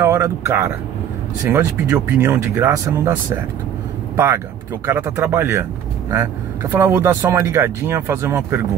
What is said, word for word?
a hora do cara. Esse negócio de pedir opinião de graça não dá certo. Paga, porque o cara tá trabalhando, né? Quer falar, vou dar só uma ligadinha, fazer uma pergunta.